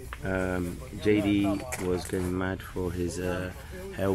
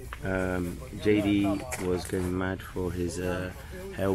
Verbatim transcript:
Um, J D was going mad for his uh, hair